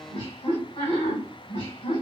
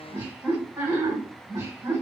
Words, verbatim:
(no speech)